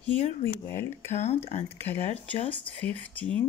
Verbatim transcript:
Here we will count and color just fifteen